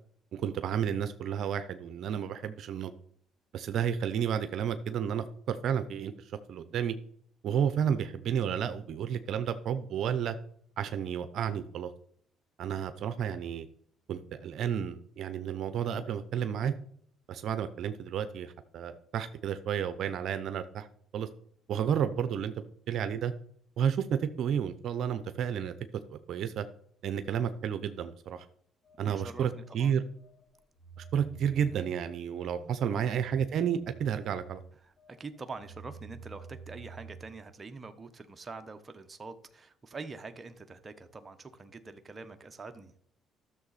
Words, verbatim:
وكنت باعامل الناس كلّها واحد، وإن أنا ما باحبش النقد، بس ده هيخلّيني بعد كلامك كده إن أنا أفكّر فعلًا في قيمة الشخص اللي قدّامي، وهو فعلًا بيحبني والّا لأ، وبيقول لي الكلام ده بحُب والّا عشان يوقّعني وخلاص. أنا بصراحة يعني كنت قلقان يعني من الموضوع ده قبل ما أتكلّم معاك، بس بعد ما اتكلّمت دلوقتي حتى ارتحت كده شوية وباين عليَّ إن أنا ارتحت خالص، وهاجرّب برضه اللي أنت قُلت لي عليه ده، وهاشوف نتيجته إيه، وإن شاء الله أنا متفائل إن نتيجته هتبقى كويسة، لإن كلامك حلو جدًا بصراحة. أنا باشكرك يشرّفني طبعًا. كتير، باشكرك كتير جدًا يعني، ولو حصل معايا أي حاجة تاني أكيد هارجع لك على طول. أكيد طبعًا يشرّفني إن أنت لو احتجت أي حاجة تانية هتلاقيني موجود في المساعدة وفي الإنصات، وفي أي حاجة أنت تحتاجها طبعًا. شكرًا جدًا لكلامك أسعدني.